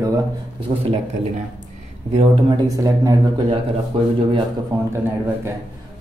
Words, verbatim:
होगा उसको सिलेक्ट कर लेना है। फिर ऑटोमेटिक सेलेक्ट नेटवर्क को जाकर आप कोई भी जो भी आपका फ़ोन का नेटवर्क है